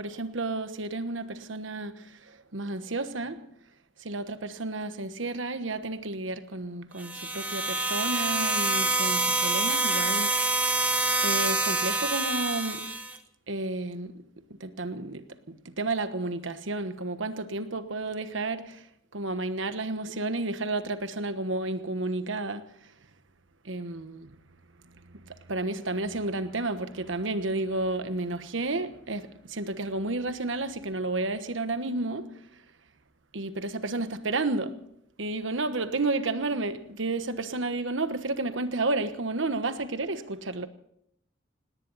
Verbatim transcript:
Por ejemplo, si eres una persona más ansiosa, si la otra persona se encierra, ya tiene que lidiar con, con su propia persona y con sus problemas. Igual es complejo como eh, el tema de la comunicación, como cuánto tiempo puedo dejar como amainar las emociones y dejar a la otra persona como incomunicada. Eh, Para mí eso también ha sido un gran tema, porque también yo digo, me enojé, eh, siento que es algo muy irracional, así que no lo voy a decir ahora mismo, y, pero esa persona está esperando. Y digo, no, pero tengo que calmarme. Y esa persona digo, no, prefiero que me cuentes ahora. Y es como, no, no vas a querer escucharlo.